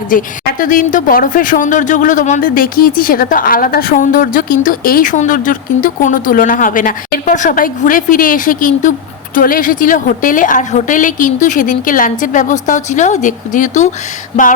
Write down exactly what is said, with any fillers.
যে এতদিন তো বরফের সৌন্দর্যগুলো তোমাদের দেখিয়েছি, সেটা তো আলাদা সৌন্দর্য, কিন্তু এই সৌন্দর্যর কিন্তু কোনো তুলনা হবে না। এরপর সবাই ঘুরে ফিরে এসে কিন্তু চলে এসেছিল হোটেলে, আর হোটেলে কিন্তু সেদিনকে লাঞ্চের ব্যবস্থাও ছিল, যেহেতু